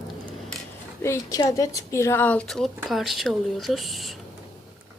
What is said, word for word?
Ve iki adet biri altılık parça alıyoruz.